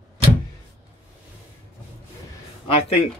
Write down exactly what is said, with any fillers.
I think